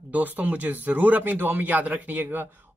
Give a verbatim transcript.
दोस्तों मुझे जरूर अपनी दुआ में याद रखिएगा